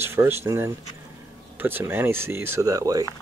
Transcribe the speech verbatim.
first and then put some anise seeds so that way